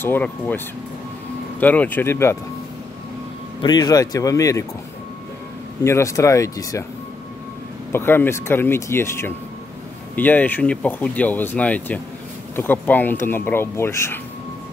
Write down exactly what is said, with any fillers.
сорок восемь. Короче, ребята, приезжайте в Америку, не расстраивайтесь, пока мне скормить есть чем. Я еще не похудел, вы знаете, только паунда набрал больше.